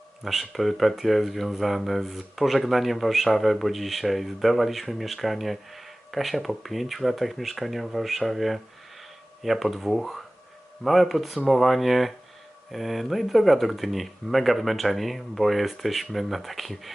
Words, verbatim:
Nasze perypetie związane z pożegnaniem Warszawy, bo dzisiaj zdawaliśmy mieszkanie. Kasia po pięciu latach mieszkania w Warszawie, ja po dwóch. Małe podsumowanie, no i droga do Gdyni. Mega wymęczeni, bo jesteśmy na takim